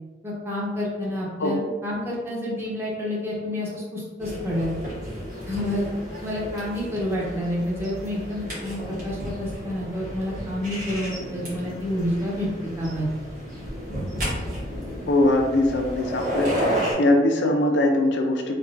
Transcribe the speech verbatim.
किंवा काम करताना आपल्या हो. काम करताना जर डिम लाईट लावली की तुम्ही असं सुस्तच पडाल. त्यामुळे तुम्हाला कामही करू वाटणार नाही. पण जेव्हा तुम्ही एकदम छान प्रकाशात असता ना, तेव्हा तुम्हाला कामही करू वाटतं. तुम्हाला ती ऊर्जा भेटते कामाची. हो, अगदीच, अगदीच. आपल्या मी अगदी सहमत आहे तुमच्या गोष्टी